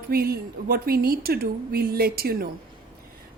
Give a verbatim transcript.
we'll, what we need to do, we'll let you know.